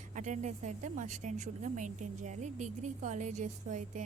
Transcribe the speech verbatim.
Attendance అయితే must and షుడ్గా maintain చేయాలి. Degree కాలేజెస్లో అయితే